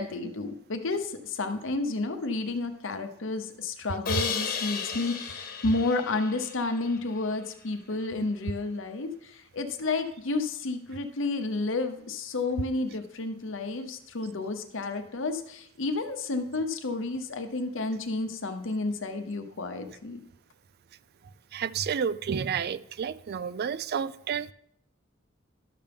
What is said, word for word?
They do, because sometimes, you know, reading a character's struggle just makes me more understanding towards people in real life. It's like you secretly live so many different lives through those characters. Even simple stories, I think, can change something inside you quietly. Absolutely right. Like novels often